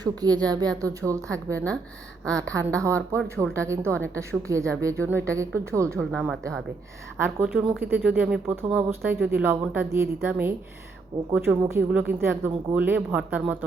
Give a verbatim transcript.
শুকিয়ে যাবে, এত ঝোল থাকবে না। ঠান্ডা হওয়ার পর ঝোলটা কিন্তু অনেকটা শুকিয়ে যাবে, এর জন্য এটাকে একটু ঝোল ঝোল নামাতে হবে। আর কচুরমুখিতে যদি আমি প্রথম অবস্থায় যদি লবণটা দিয়ে দিতাম, এই কচুরমুখিগুলো কিন্তু একদম গলে ভর্তার মতো